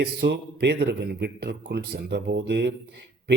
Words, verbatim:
இயேசு பேதுருவின் வீட்டிற்குள் சென்றபோது